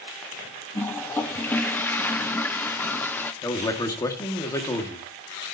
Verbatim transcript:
That was my first question, as I told you.